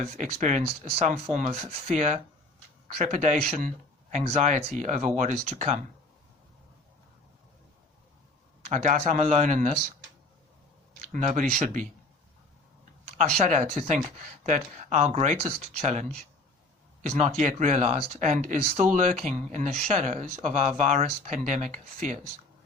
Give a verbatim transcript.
have experienced some form of fear, trepidation, anxiety over what is to come. I doubt I'm alone in this. Nobody should be. I shudder to think that our greatest challenge is not yet realized and is still lurking in the shadows of our virus pandemic fears.